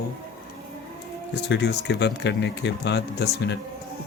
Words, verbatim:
इस वीडियो के बंद करने के बाद दस मिनट